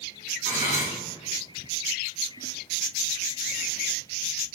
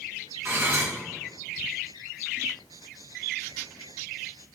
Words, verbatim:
(no speech)